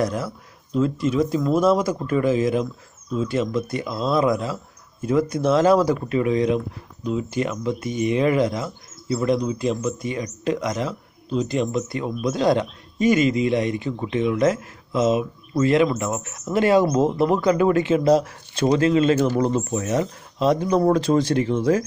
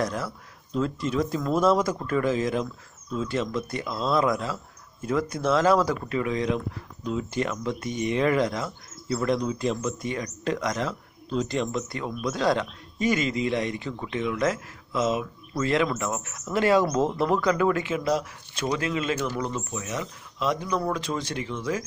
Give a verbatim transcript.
അര. നൂറ്റി ഇരുപത്തി മൂന്നാമത്തെ കുട്ടിയുടെ ഉയരം നൂറ്റി അമ്പത്തി ആറര. ഇരുപത്തി നാലാമത്തെ കുട്ടിയുടെ ഉയരം നൂറ്റി അമ്പത്തി ഏഴര. ഇവിടെ നൂറ്റി അമ്പത്തി എട്ട് അര, നൂറ്റി അമ്പത്തി ഒമ്പത് അര. ഈ രീതിയിലായിരിക്കും കുട്ടികളുടെ ഉയരമുണ്ടാവാം. അങ്ങനെയാകുമ്പോൾ നമുക്ക് കണ്ടുപിടിക്കേണ്ട ചോദ്യങ്ങളിലേക്ക് നമ്മളൊന്ന് പോയാൽ ആദ്യം നമ്മളോട് ചോദിച്ചിരിക്കുന്നത്